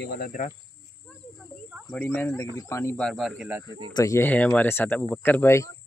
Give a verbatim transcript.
ये वाला दरख्त बड़ी मेहनत लगी थी, पानी बार बार के लाते थे। तो ये है हमारे साथ अबू बकर भाई।